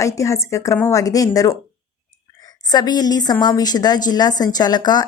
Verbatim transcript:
ಐತಿಹಾಸಿಕ ಕ್ರಮವಾಗಿದೆ ಎಂದರು. ಸಭೆಯಲ್ಲಿ ಸಮಾವೇಶದ ಜಿಲ್ಲಾ ಸಂಚಾಲಕ